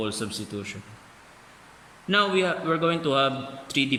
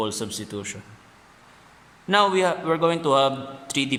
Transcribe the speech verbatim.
substitution. Now we are we're going to have three D